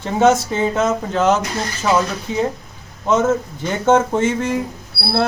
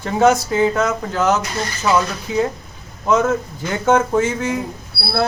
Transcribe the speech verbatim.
ਚੰਗਾ ਸਟੇਟ ਆ ਪੰਜਾਬ 'ਚ ਖੁਸ਼ਹਾਲ ਰੱਖੀਏ। ਔਰ ਜੇਕਰ ਕੋਈ ਵੀ ਇਹਨਾਂ